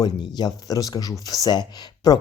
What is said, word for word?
Я розкажу все про